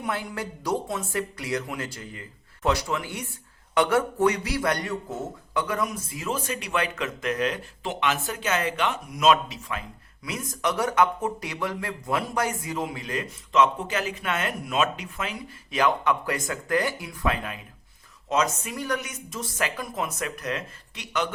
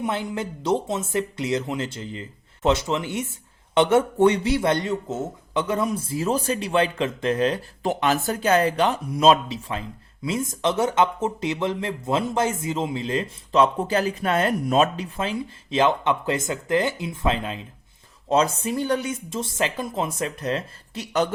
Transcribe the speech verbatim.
Mind में दो concept clear होने चाहिए। फर्स्ट वन इज, अगर कोई भी वैल्यू को अगर हम जीरो से डिवाइड करते हैं तो आंसर क्या आएगा, नॉट डिफाइंड। मींस अगर आपको टेबल में वन बाई जीरो मिले तो आपको क्या लिखना है, नॉट डिफाइंड, या आप कह सकते हैं इनफाइनाइट। और सिमिलरली जो सेकंड कॉन्सेप्ट है कि अगर